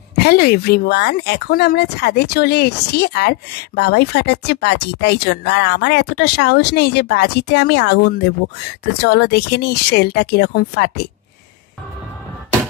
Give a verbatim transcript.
Hello everyone, এখন আমরা ছাদে চলে এসেছি আর বাবাই ফাটাচ্ছে বাজি, তাই জন্য। আর আমার এতটা সাহস নেই যে বাজিতে আমি আগুন দেব, তো চলো দেখে নিই শেলটা কিরকম ফাটে।